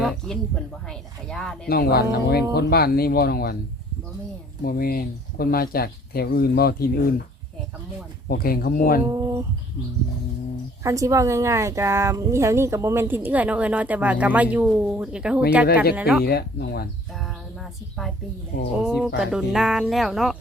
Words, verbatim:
บ่กินเพิ่นบ่ให้น่ะก็ย่าเลยน้องวันน่ะบ่แม่นคนบ้านนี่บ่น้องวันบ่แม่นบ่แม่นคนมาจากแถวอื่นบ่ถิ่นอื่นแขกขมวนโอเคขมวนอืมคันสิเว้าง่ายๆก็มีแถวนี้ก็บ่แม่นถิ่นเอื้อยน้องเอ้ยเนาะแต่ว่าก็มาอยู่ก็ฮู้จักกันแล้วเนาะน้องวันก็มาสิบปลายปีแล้วโอ้ก็โดนนานแล้วเนาะ